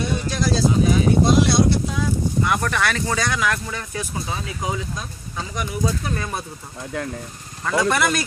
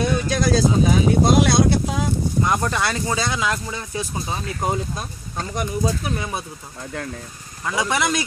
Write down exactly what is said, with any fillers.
ఉద్యోగాలు చేసుకుంటా. నీ పొలాలు ఎవరికి ఇస్తా? మా పట్టు ఆయనకి మూడేగా నాకు మూడేగా చేసుకుంటాం. నీ కౌలు ఇస్తాం. నమ్మకం నువ్వు బతుకు మేము బతుకుతాం. అదే అండి. అండపైన